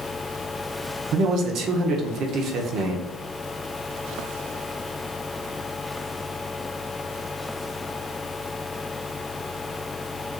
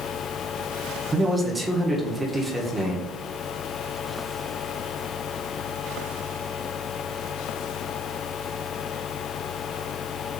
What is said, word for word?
When it was the two hundred fifty-fifth name.